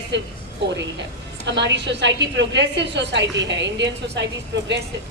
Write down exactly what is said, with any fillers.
हो रही है। हमारी सोसाइटी प्रोग्रेसिव सोसाइटी है, इंडियन सोसाइटी प्रोग्रेसिव